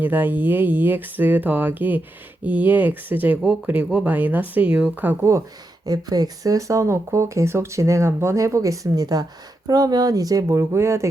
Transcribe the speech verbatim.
이에 이 엑스 더하기 이의 x제곱 그리고 마이너스 육하고 에프엑스 써놓고 계속 진행 한번 해보겠습니다. 그러면 이제 뭘 구해야 되겠어요?